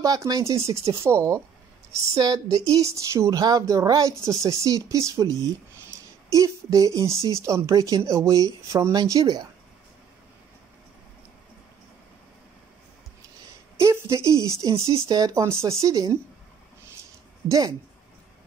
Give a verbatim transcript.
back nineteen sixty-four said the East should have the right to secede peacefully if they insist on breaking away from Nigeria. If the East insisted on seceding, then